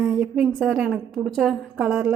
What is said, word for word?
எப்படிங்க சார் எனக்கு பிடிச்ச கலரில்